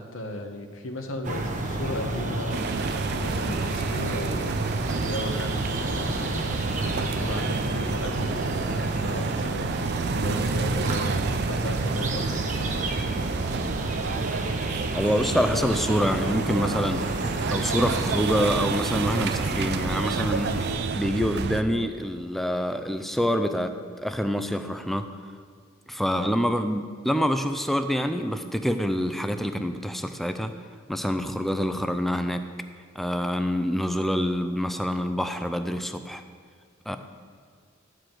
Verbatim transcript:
حتى في مثلا صورة هو بص على حسب الصورة، يعني ممكن مثلا لو صورة في خروجة أو مثلا واحنا مسافرين، يعني مثلا بيجي قدامي ال- الصور بتاعت آخر مصيف رحنا، فلما ب... لما بشوف الصور دي يعني بفتكر الحاجات اللي كانت بتحصل ساعتها، مثلا الخروجات اللي خرجناها هناك، آه نزول ال- مثلا البحر بدري الصبح. آه